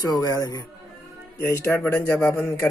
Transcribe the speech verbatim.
हो गया। देखिए ये स्टार्ट बटन जब अपन कर